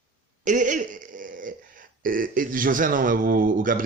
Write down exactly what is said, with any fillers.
Ele, ele, ele, José não, é o, o Gabriel.